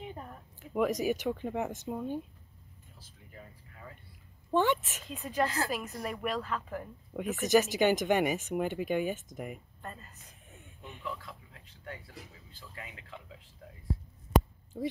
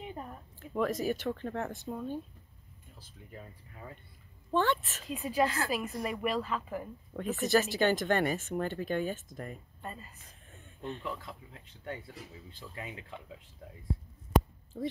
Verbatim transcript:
Do that. What is it you're talking about this morning? Possibly going to Paris. What? He suggests things and they will happen. Well, he suggested going to Venice, and where did we go yesterday? Venice. Well, we've got a couple of extra days, haven't we? We've sort of gained a couple of extra days.